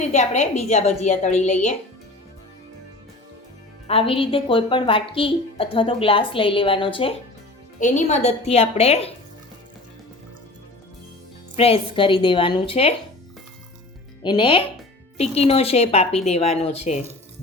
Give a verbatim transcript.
રીતે આપણે બીજા ભજીયા તળી લઈએ. આવી રીતે કોઈ પણ વાટકી અથવા તો ગ્લાસ લઈ લેવાનો છે. એની મદદથી આપણે પ્રેસ કરી દેવાનું છે. એને ટીકીનો શેપ આપી દેવાનો છે.